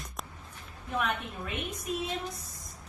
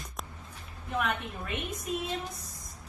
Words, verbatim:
yung ating raisins,